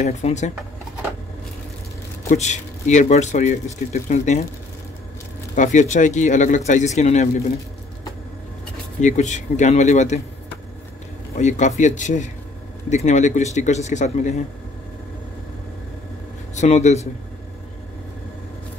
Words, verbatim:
Headphones हैं, कुछ earbuds और ये इसके टिप्स मिलते हैं। काफ़ी अच्छा है कि अलग अलग साइज़ के इन्होंने अवेलेबल हैं। ये कुछ ज्ञान वाली बातें, और ये काफ़ी अच्छे दिखने वाले कुछ स्टिकर्स इसके साथ मिले हैं। सुनो दिल से।